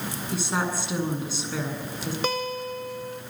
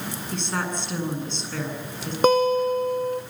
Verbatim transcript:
He sat still in despair. His